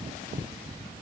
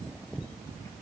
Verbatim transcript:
(no speech)